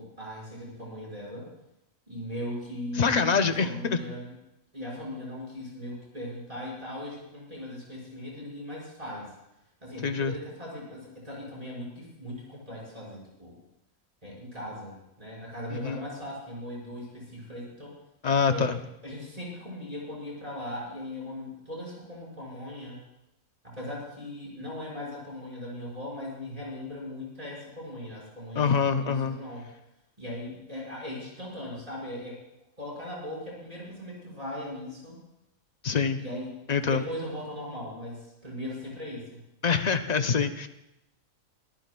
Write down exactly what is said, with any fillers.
a receita com a mãe dela. E meio que a Sacanagem. família. E a família não quis meio que perguntar e tal, e a gente não tem mais esse conhecimento e ninguém mais faz. Assim, a gente Entendi. poderia até fazer, mas é ta- e também é muito, dif- muito complexo fazer, tipo, é, em casa, né? Na casa da minha avó era Uhum. mais fácil, tinha um moedor específico pra isso, então Ah, tá. é, a gente sempre comia quando ia pra lá, e aí eu, toda vez que eu como pamonha, apesar de que não é mais a pamonha da minha avó, mas me relembra muito essa pamonha, as pamonhas Aham, de São aham. João. E aí é, é instantâneo, sabe? É, é colocar na boca, é o primeiro pensamento que vai é nisso, Sim. e aí Então. depois eu volto ao normal, mas primeiro sempre é esse. Sim.